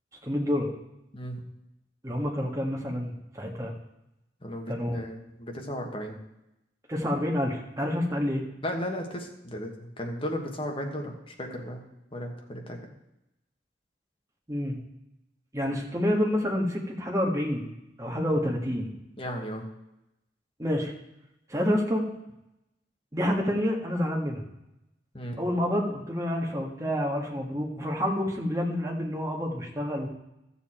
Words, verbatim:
ستمية دولار. مم. اللي هم كانوا كام مثلا ساعتها؟ كانوا كانوا بتسعة وأربعين. تسعة وأربعين ألف. أنت عارف أصلا قال لي إيه؟ لا لا لا تس... ده ده كان الدولار بتسعة وأربعين دولار، مش فاكر بقى ولا افتكرتها كده. امم يعني ستمية دول مثلا سكة حاجة أربعين أو حاجة وتلاتين. يعني اه ماشي. ساعتها يا اسطى دي حاجة تانية أنا زعلان منها. مم. أول ما قبض قلت له يا ألف وبتاع وألف مبروك وفرحان له، أقسم بالله من قلبي إن هو قبض واشتغل